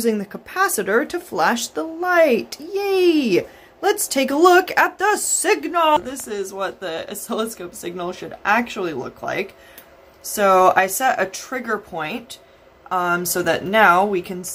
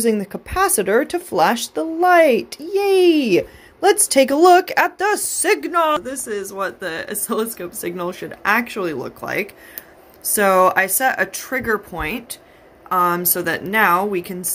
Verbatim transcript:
using the capacitor to flash the light. Yay! Let's take a look at the signal. This is what the oscilloscope signal should actually look like. So I set a trigger point um, so that now we can